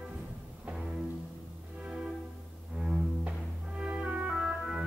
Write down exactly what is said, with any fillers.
(no speech)